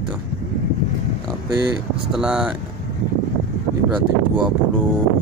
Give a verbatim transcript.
Tuh. Tapi setelah ini berarti dua puluh